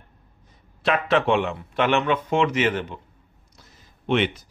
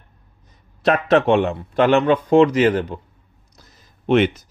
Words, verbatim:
চারটা কলাম, তাহলে আমরা ফোর দিয়ে দেব উইথ